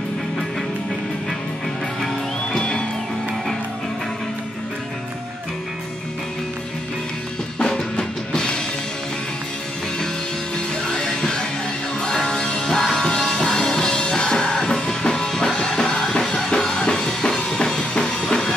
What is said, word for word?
(no speech)